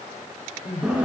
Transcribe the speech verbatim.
(no speech)